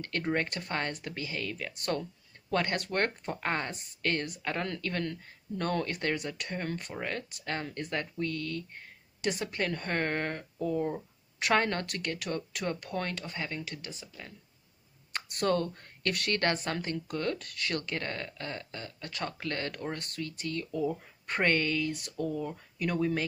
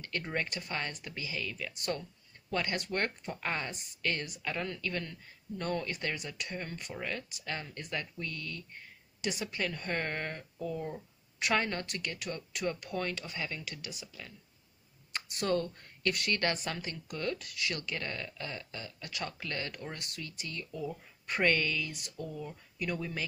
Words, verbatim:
it rectifies the behavior. So what has worked for us is, I don't even know if there's a term for it, um, is that we discipline her or try not to get to a, to a point of having to discipline. So if she does something good, she'll get a, a, a chocolate or a sweetie or praise, or, you know, we make